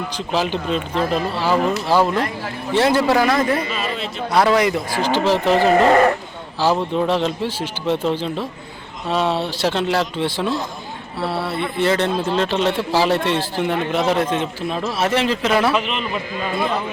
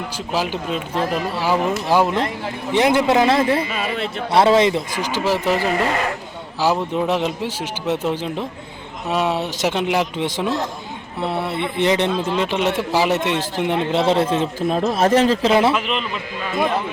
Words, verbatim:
మంచి quality breed దూడలు ఆవు ఆవులు ఏం చెప్పారన్నా ఇది అరవై ఐదు సిక్స్టీ ఫైవ్ థౌజండ్ ఆవు దూడ కలిపి sixty five thousand second activation ఏడు ఎనిమిది లీటర్లు అయితే పాలు అయితే ఇస్తుందని బ్రదర్ అయితే చెప్తున్నాడు. అదేం చెప్పారన్నా